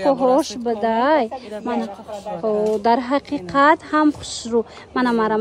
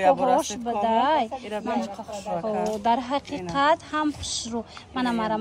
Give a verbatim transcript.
خوش بدای من خو در حقیقت هم خوش رو من